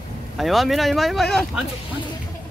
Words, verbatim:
Ayo, Min, ayo, ayo, ayo.